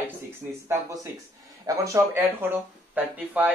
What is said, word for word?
six নিচে থাকবো six এখন সব অ্যাড করো thirty-five